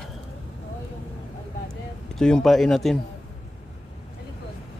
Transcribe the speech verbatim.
Ito yung pain natin.